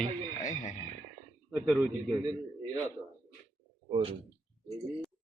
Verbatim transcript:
Itu rujuk. Iya tuh.